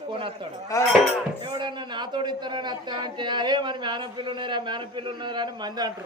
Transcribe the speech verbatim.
కొనస్తాడు. ఎవడన్నా నాతోడు ఇస్తానని వస్తా అంటే అరే మరి మేనపిల్లు ఉన్నారా మేనపిల్లు ఉన్నారా అని మంది అంటారు.